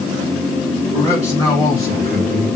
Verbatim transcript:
Perhaps now also, Captain.